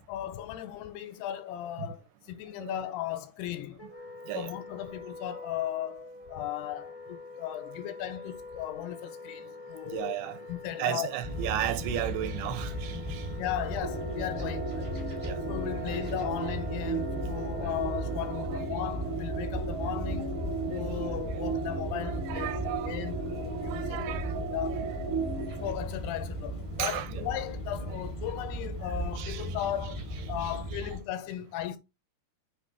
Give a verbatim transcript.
uh, so many human beings are uh, sitting in the uh, screen. Yeah, So yeah. most of the people are uh, uh, to, uh, give a time to sc- uh, only for screens to Yeah, yeah. inside. As Uh, uh, yeah, as we are doing now. yeah, yes, we are going. Yeah. So we play the online games to uh, starting from morning. We'll wake up the morning to open the mobile to play some games to use the social media, so et cetera et cetera. But Yeah. why the so, so many uh, people are uh, feeling stress in eyes